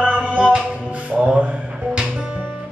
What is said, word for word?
I'm walking for